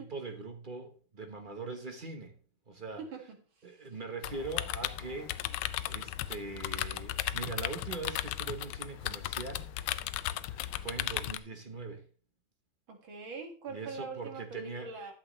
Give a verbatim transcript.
tipo de grupo de mamadores de cine. O sea, eh, me refiero a que, este, mira, la última vez que estuve en un cine comercial fue en dos mil diecinueve. Ok, ¿cuál y fue eso la última porque película? Tenía,